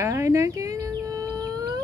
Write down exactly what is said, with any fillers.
Ay, naging